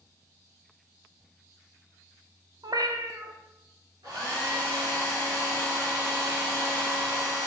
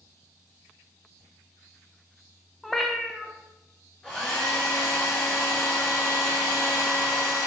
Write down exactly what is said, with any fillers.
(no speech)